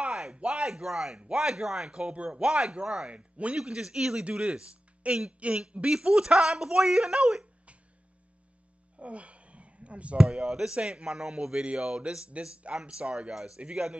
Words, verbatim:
Why? Why grind? Why grind, Cobra? Why grind? When you can just easily do this and, and be full-time before you even know it. Oh, I'm sorry, y'all. This ain't my normal video. This, this, I'm sorry, guys. If you guys knew